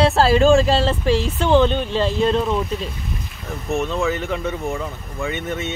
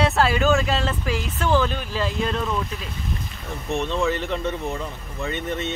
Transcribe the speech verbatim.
Side കൊടുക്കാനുള്ള space പോലും ഇല്ല ഈ ഒരു റോട്ടില്. പോകുന്ന വഴിയിൽ കണ്ടൊരു ബോർഡാണ്, വഴി നിറയെ